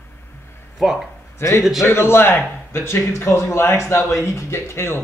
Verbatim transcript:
Fuck. See, See the chicken. Look at the lag. The chicken's causing lag so that way he can get killed.